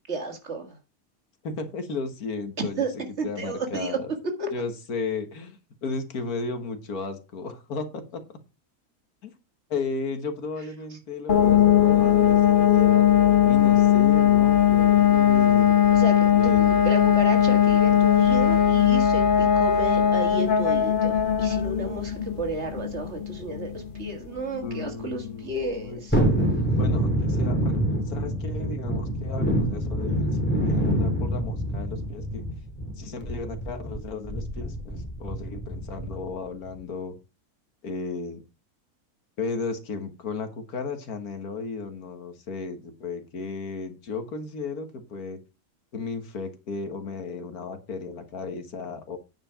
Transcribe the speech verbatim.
Qué asco. Lo siento, yo sé que te da Te odio. marcadas. Yo sé, pero es que me dio mucho asco. Eh, yo probablemente lo que hubiese probado sería, uy, no sé, ¿no? Creo que, O sea, que tú, la cucaracha que vive en tu oído y, se, y come ahí en tu oído. Y si no, una mosca que pone larvas debajo de tus uñas de los pies. No, qué asco los mm, pies. bueno, que sea, bueno, ¿sabes qué? Digamos que hablemos de eso, de si me llega una por la mosca de los pies, que si se me llegan a caer los dedos de los pies, pues puedo seguir pensando o hablando. eh, Pero es que con la cucaracha en el oído, no lo sé, puede que yo considero que puede que me infecte o me dé una bacteria en la cabeza o